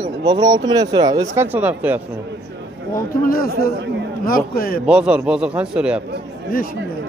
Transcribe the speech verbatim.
Bozor olti million so'rayapti. Siz qancha narx qo'yapsizmi? olti million narx qo'yapti. Bozor, bozor qancha so'rayapti? besh million.